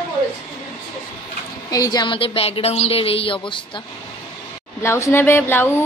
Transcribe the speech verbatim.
এই যে আমাদের ব্যাকগ্রাউন্ডের এই অবস্থা। ব্লাউজ নেবে? ব্লাউজ